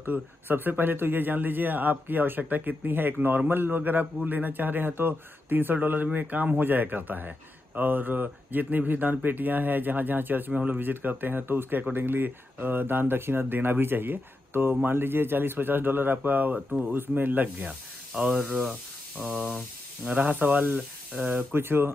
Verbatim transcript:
तो सबसे पहले तो ये जान लीजिए आपकी आवश्यकता कितनी है। एक नॉर्मल अगर आप लेना चाह रहे हैं तो तीन सौ डॉलर में काम हो जाया करता है। और जितनी भी दान पेटियां हैं जहाँ जहाँ चर्च में हम लोग विजिट करते हैं तो उसके अकॉर्डिंगली दान दक्षिणा देना भी चाहिए। तो मान लीजिए चालीस पचास डॉलर आपका तो उसमें लग गया। और आ, रहा सवाल आ, कुछ